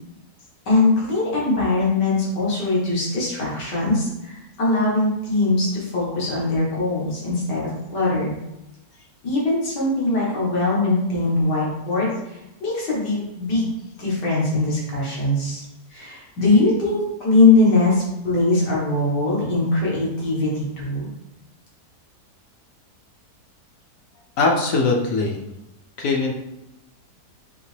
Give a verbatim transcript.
And clean environments also reduce distractions, allowing teams to focus on their goals instead of clutter. Even something like a well maintained whiteboard makes a deep, big difference in discussions. Do you think cleanliness plays a role in creativity too? Absolutely. Clean